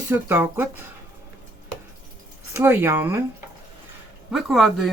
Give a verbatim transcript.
Ось отак от слоями викладуємо